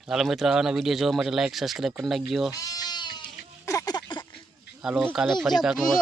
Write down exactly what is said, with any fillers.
હાલો મિત્રો, આનો વિડીયો જોવા માટે લાઈક સબસ્ક્રાઈબ કરી નાખજો. હાલો કાલે ફરી કાંક